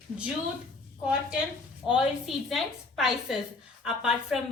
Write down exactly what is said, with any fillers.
jute, cotton, oil seeds and spices. Apart from